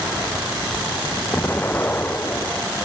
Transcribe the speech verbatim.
(no speech)